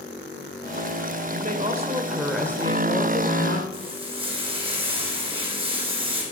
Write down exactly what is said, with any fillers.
It may also occur as the amorphous